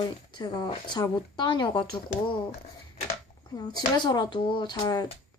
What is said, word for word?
제가 잘 못 다녀가지고 그냥 집에서라도 잘